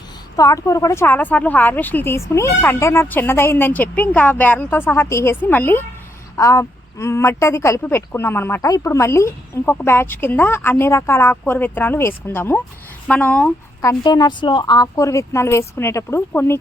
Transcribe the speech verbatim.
తోటకూర కూడా చాలాసార్లు హార్వెస్ట్లు తీసుకుని కంటైనర్ చిన్నదైందని చెప్పి ఇంకా బేరలతో సహా తీసేసి మళ్ళీ మట్టి అది కలిపి పెట్టుకున్నాం అనమాట. ఇప్పుడు మళ్ళీ ఇంకొక బ్యాచ్ కింద అన్ని రకాల ఆకుకూర విత్తనాలు వేసుకుందాము. మనం కంటైనర్స్లో ఆకుకూర విత్తనాలు వేసుకునేటప్పుడు కొన్ని